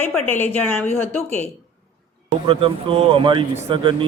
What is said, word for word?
પટેલે જણાવ્યું હતું કે સૌપ્રથમ તો અમારી વિસનગરની